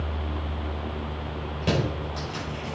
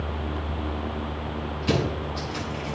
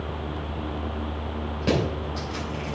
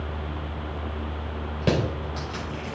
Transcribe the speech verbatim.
(no speech)